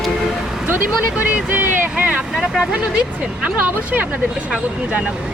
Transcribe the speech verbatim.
যদি মনে করি যে হ্যাঁ আপনারা প্রাধান্য দিচ্ছেন, আমরা অবশ্যই আপনাদেরকে স্বাগত জানাবো।